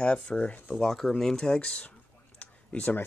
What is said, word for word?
have for the locker room name tags. These are my